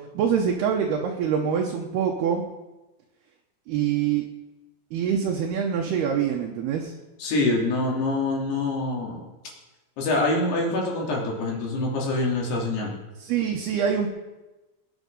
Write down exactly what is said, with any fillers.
Vos ese cable capaz que lo movés un poco y, y esa señal no llega bien, ¿entendés? Sí, no, no, no... O sea, hay un, hay un falso contacto, pues entonces no pasa bien esa señal. Sí, sí, hay un